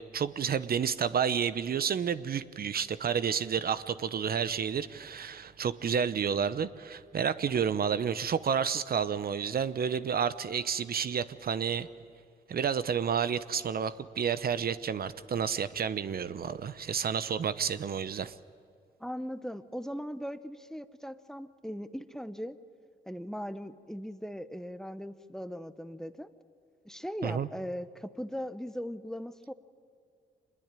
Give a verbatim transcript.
çok güzel bir deniz tabağı yiyebiliyorsun ve büyük büyük işte karidesidir, ahtapotudur, her şeydir. Çok güzel diyorlardı. Merak ediyorum valla, bilmiyorum. Çok kararsız kaldım o yüzden. Böyle bir artı eksi bir şey yapıp hani biraz da tabii maliyet kısmına bakıp bir yer tercih edeceğim artık da nasıl yapacağım bilmiyorum valla. İşte sana sormak istedim o yüzden. Anladım. O zaman böyle bir şey yapacaksam e, ilk önce hani malum e, vize e, randevusu da alamadım dedin. Şey Hı yap, hı. e, kapıda vize uygulaması